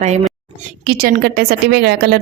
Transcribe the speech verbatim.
ताई किचन कट्ट्यासाठी वेगळ्या कलर